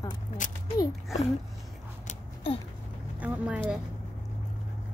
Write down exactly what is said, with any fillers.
Oh, yeah. I want more of this.